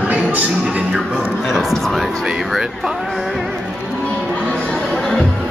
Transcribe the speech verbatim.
Being seated in your boat. That's my favorite part.